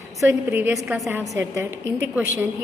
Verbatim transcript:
So in the previous class I have said that in the question